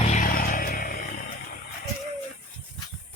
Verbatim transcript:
(no speech)